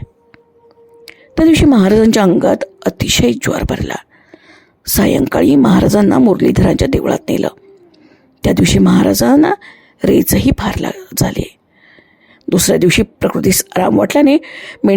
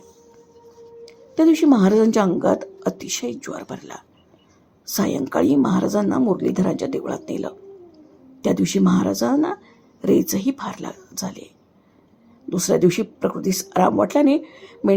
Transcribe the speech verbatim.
त्या दिवशी महाराजांच्या अंगात अतिशय ज्वर भरला. सायंकाळी महाराजांना मुरलीधरांच्या देवळात नेलं. त्या दिवशी महाराजांना रेचही फार झाले. दुसऱ्या दिवशी प्रकृतीस आराम वाटल्याने